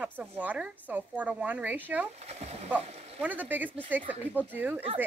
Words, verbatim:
cups of water, so four to one ratio. But one of the biggest mistakes that people do is they